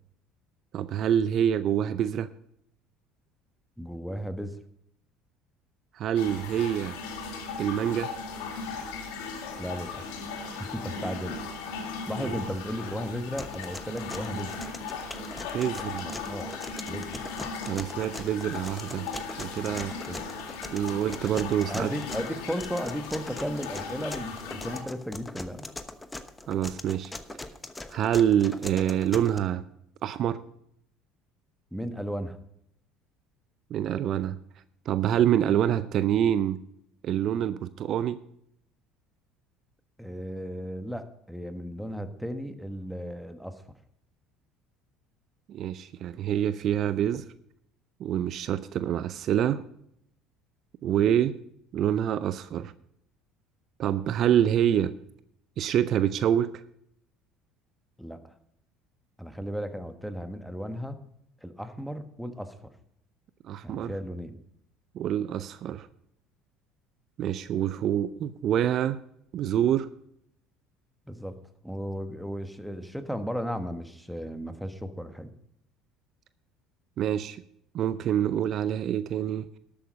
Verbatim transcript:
طب هل هي جواها بذرة؟ جواها بذر. هل هي المانجا؟ لا للأسف. انت بتعجب. لاحظ انت بتقول لي جواها بذرة، انا قلت لك جواها بذر. بذرة. اه بذر. أنا سمعت بذرة واحدة عشان كده قلت برضو ساعات. اديك اديك فرصة اديك فرصة كمل اسئلة عشان انت لسه جديد في اللعبة. خلاص ماشي. هل آه لونها أحمر؟ من الوانها. من ألوانها. طب هل من ألوانها التانيين اللون البرتقاني؟ آه لا، هي من لونها التاني ال- الاصفر. ماشي، يعني هي فيها بذر ومش شرط تبقى معسلة ولونها أصفر. طب هل هي قشرتها بتشوك؟ لا، انا خلي بالك انا قلت لها من الوانها الاحمر والاصفر، يعني فيها أحمر لونين. والأصفر. ماشي، وجواها بذور. بالظبط، وقشرتها من بره ناعمه، مش ما فيهاش شوك ولا حاجه. ماشي، ممكن نقول عليها ايه تاني؟